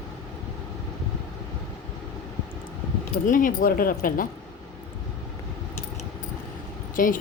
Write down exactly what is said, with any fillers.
पूर्ण हे बॉर्डर आपल्याला चेंज